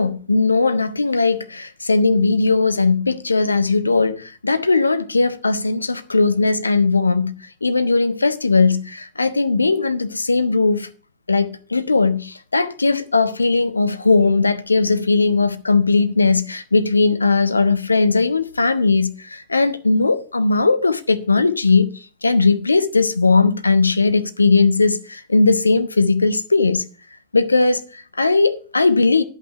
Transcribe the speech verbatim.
No, nothing like sending videos and pictures, as you told. That will not give a sense of closeness and warmth, even during festivals. I think being under the same roof, like you told, that gives a feeling of home, that gives a feeling of completeness between us or our friends or even families. And no amount of technology can replace this warmth and shared experiences in the same physical space. Because I I believe